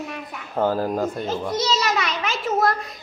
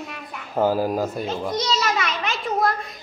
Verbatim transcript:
हाँ अनानास ही होगा। इसलिए लगाए भाई चूहा